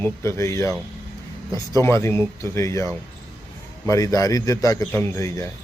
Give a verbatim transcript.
મુક્ત થઈ જાઉં, કષ્ટોમાંથી મુક્ત થઈ જાઉં, મારી દારિદ્ર્યતા ખતમ થઈ જાય.